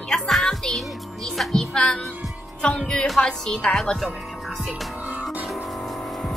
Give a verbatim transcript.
而家三點二十二分，終於開始第一個造型嘅拍攝。